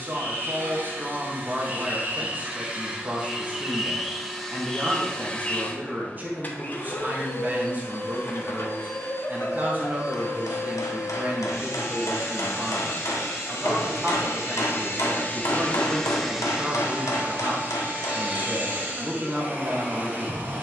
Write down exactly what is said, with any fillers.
saw a tall, strong, barbed wire fence stretching across the stream, and beyond the fence were a litter of chicken coops, iron bands from broken barrels, and a thousand other of those things which ran the indicators in the barn. Above the top of the fence was a glimpse of the sharp roof of the house, and he said, looking up and down the ravine,